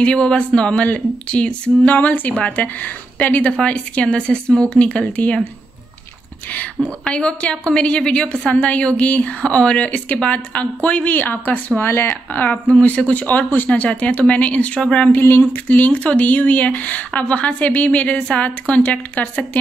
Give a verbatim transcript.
थी वो बस नॉर्मल चीज़, नॉर्मल सी बात है, पहली दफ़ा इसके अंदर से स्मोक निकलती है। आई होप कि आपको मेरी ये वीडियो पसंद आई होगी, और इसके बाद कोई भी आपका सवाल है, आप मुझसे कुछ और पूछना चाहते हैं, तो मैंने इंस्टाग्राम भी लिंक लिंक तो दी हुई है, आप वहाँ से भी मेरे साथ कांटेक्ट कर सकते हैं।